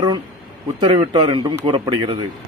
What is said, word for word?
உத்தரவிட்டார் என்றும் கூறப்படுகிறது.